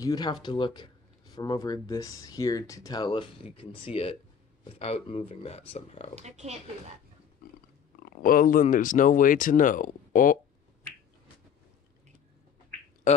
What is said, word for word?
You'd have to look from over this here to tell if you can see it without moving that somehow. I can't do that. Well, then there's no way to know. Oh.